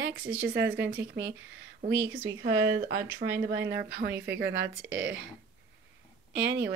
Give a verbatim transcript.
next. It's just that it's going to take me weeks because I'm trying to buy another pony figure and that's it. Anyway.